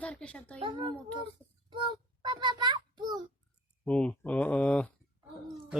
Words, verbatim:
Arkadaşlar dayımın motor. Bum. Bum. Aa.